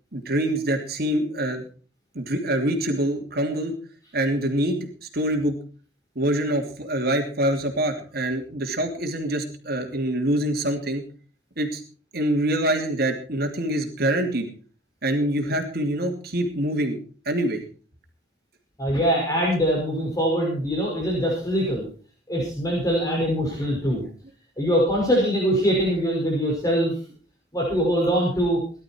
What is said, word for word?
Dreams that seem uh, dr- uh, reachable crumble, and the neat storybook version of uh, life falls apart. And the shock isn't just uh, in losing something, it's in realizing that nothing is guaranteed and you have to, you know, keep moving anyway. Uh, yeah, and uh, moving forward, you know, isn't just physical; it's mental and emotional too. You are constantly negotiating with, with yourself what to hold on to,